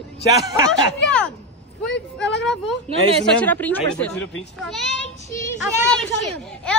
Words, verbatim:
Tchau. Poxa, viado. Foi, ela gravou. Não, é, é só mesmo? Tirar print, parceiro. Tira print. Gente, gente. Eu